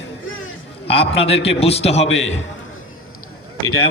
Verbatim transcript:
আপনাদেরকে বুঝতে হবে এটা